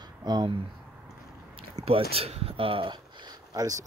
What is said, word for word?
Um, but uh, I just